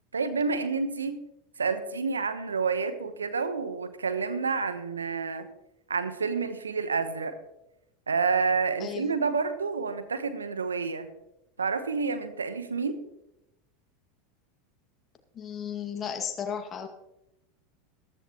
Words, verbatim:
طيب بما ان انتي سألتيني عن روايات وكده واتكلمنا عن عن فيلم الفيل الأزرق. آه الفيلم ايوه. ده برضه هو متاخد من رواية. تعرفي هي من تأليف مين؟ مم، لا الصراحة.